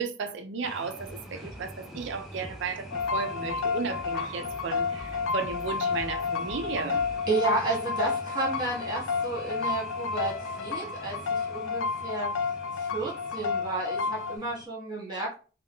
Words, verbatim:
Löst was in mir aus. Das ist wirklich was, was ich auch gerne weiter verfolgen möchte, unabhängig jetzt von von dem Wunsch meiner Familie. Ja, also das kam dann erst so in der Pubertät, als ich ungefähr vierzehn war. Ich habe immer schon gemerkt